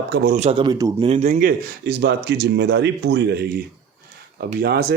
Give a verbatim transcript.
आपका भरोसा कभी टूटने नहीं देंगे, इस बात की जिम्मेदारी पूरी रहेगी। अब यहाँ से